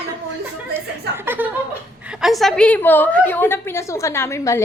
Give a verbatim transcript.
Ang sabihin mo, yung unang pinasukan namin mali.